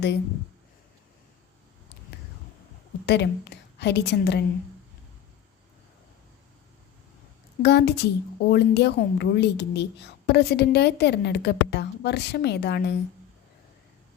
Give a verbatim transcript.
ഉത്തരം Harichandran. Gandhiji all India home rule ലീഗിൻ്റെ പ്രസിഡന്റായി തിരഞ്ഞെടുക്കപ്പെട്ട വർഷം ഏതാണ്?